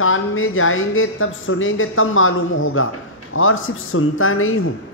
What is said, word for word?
स्थान में जाएंगे तब सुनेंगे, तब मालूम होगा। और सिर्फ सुनता नहीं हूँ,